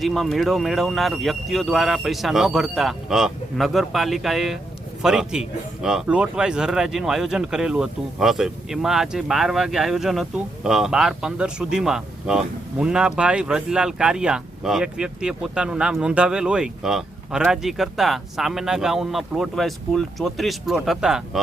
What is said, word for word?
મેળો મેળવનાર વ્યક્તિઓ દ્વારા પૈસા ન ભરતા નગરપાલિકાએ ફરીથી પ્લોટ વાઇઝ હરરાજીનું આયોજન કરેલું હતું. એમાં આજે બાર વાગે આયોજન હતું. બાર પંદર સુધીમાં મુન્નાભાઈ વ્રજલાલ કારિયા એક વ્યક્તિએ પોતાનું નામ નોંધાવેલ હોય હરાજી કરતા સામેના ગાઉનમાં પ્લોટ વાઇઝ કુલ ચોત્રીસ પ્લોટ હતા.